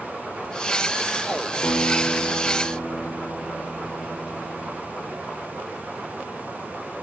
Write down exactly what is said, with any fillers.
(no speech)